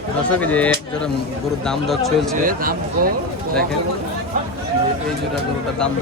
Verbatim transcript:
দর্শক যে এক জোড়া গরুর দাম দর চলছে, দেখেন এই জোড়া গরুটার দাম